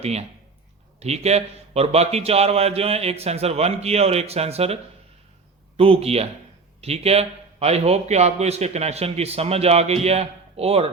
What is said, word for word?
हैं, ठीक है। और बाकी चार वायर जो हैं, एक सेंसर वन की है और एक सेंसर टू की है, ठीक है। आई होप कि आपको इसके कनेक्शन की समझ आ गई है। और